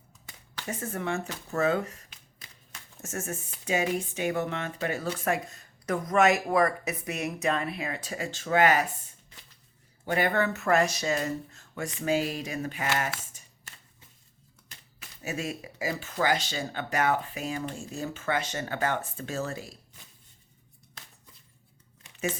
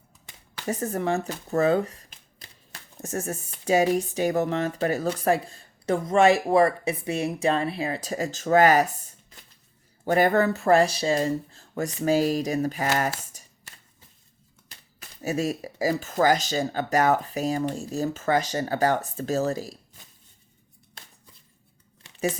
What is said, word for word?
This is a month of growth. This is a steady, stable month, but it looks like the right work is being done here to address whatever impression was made in the past. The impression about family, the impression about stability. This